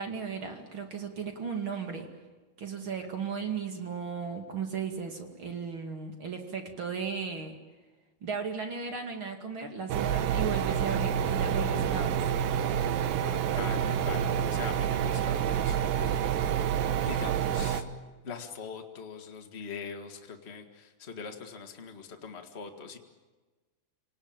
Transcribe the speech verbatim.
la nevera, creo que eso tiene como un nombre, que sucede como el mismo, ¿cómo se dice eso? El, el efecto de, de abrir la nevera, no hay nada de comer, la cierras y vuelves a abrir y la regresas. Las fotos, los videos, creo que soy de las personas que me gusta tomar fotos y